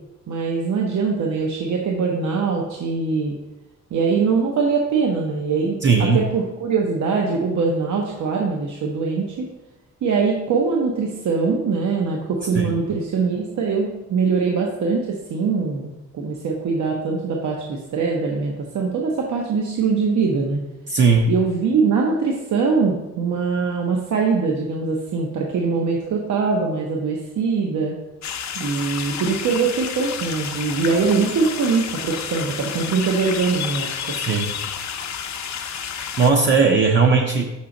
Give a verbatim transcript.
Mas não adianta, né? Eu cheguei a ter burnout e, e aí não, não valia a pena, né? E aí, até Sim, por curiosidade, o burnout, claro, me deixou doente. E aí, com a nutrição, né? Na época eu fui numa sim. nutricionista, eu melhorei bastante, assim. Comecei a cuidar tanto da parte do estresse, da alimentação, toda essa parte do estilo de vida, né? E eu Sim, vi na nutrição uma, uma saída, digamos assim, para aquele momento que eu estava mais adoecida. E por isso que eu gostei tanto, né? E, e ela é muito nutricionista, a profissão, tá com trinta e dois anos na época. sim. Nossa, é, é realmente.